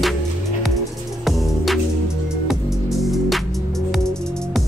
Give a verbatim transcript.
(no speech)